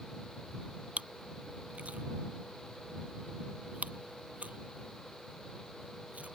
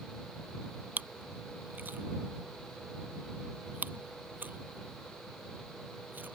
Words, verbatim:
(no speech)